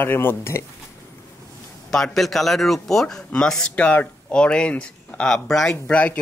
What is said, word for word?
এর মধ্যে পার্পল কালারের উপর মাস্টার্ড অরেঞ্জ ব্রাইট ব্রাইট